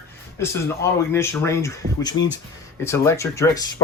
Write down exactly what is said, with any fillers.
This is an auto ignition range, which means it's electric direct spark.